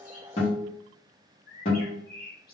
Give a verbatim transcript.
(no speech)